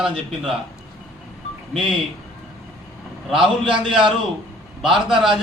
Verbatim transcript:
అని చెప్పిండ్రా? మీ రాహుల్ గాంధీ గారు భారత రాజ్యాంగ